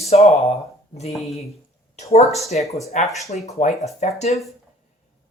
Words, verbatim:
saw, the torque stick was actually quite effective.